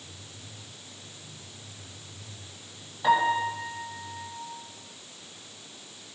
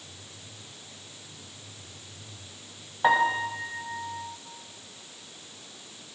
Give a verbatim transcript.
(no speech)